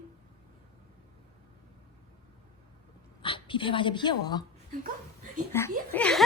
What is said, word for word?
พี่แพรวาจะไปเที่ยวเหรอก็นะ